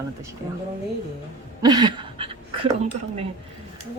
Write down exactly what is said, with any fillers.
않은 뜻이래요. 그렁그렁 내일이에요. 그렁그렁 내일.